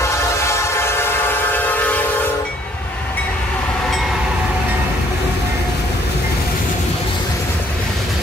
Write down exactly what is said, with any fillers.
(no speech)